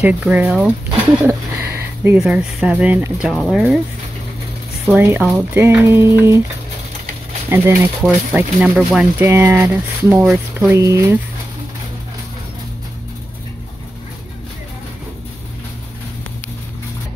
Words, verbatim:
to grill. These are seven dollars. Slay all day. And then of course, like number one dad, s'mores please.